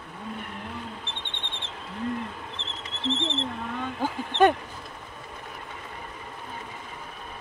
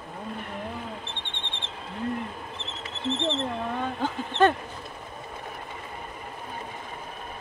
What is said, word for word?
음, 진짜야.